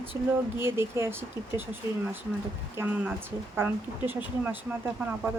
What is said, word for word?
ছিল গিয়ে দেখে আসি কিপ্টে শাশুড়ির মাসিমাটা কেমন আছে, কারণ কিপ্টে শাশুড়ির মাসিমাটা এখন আপাতত